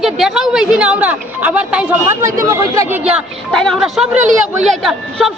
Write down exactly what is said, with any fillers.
দেখাও পাইছি না আমরা আবার তাই সংবাদ মাধ্যমে কইরা গিয়া তাই আমরা সব রেলিয়া বইয়া এটা সব